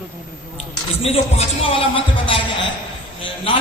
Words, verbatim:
इसमें जो पांचवा वाला मत बताया गया है,